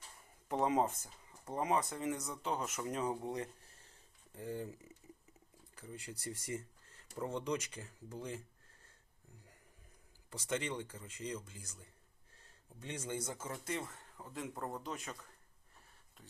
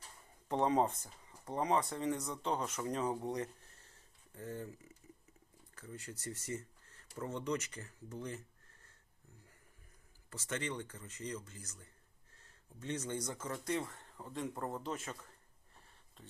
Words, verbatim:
поламався. Поламався він із-за того, що в нього були е, коротше, ці всі проводочки були постаріли, коротше, і облізли. Облізли і закоротив один проводочок.